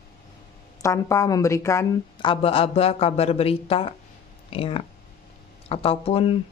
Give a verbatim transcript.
tanpa memberikan aba-aba kabar berita, ya, ataupun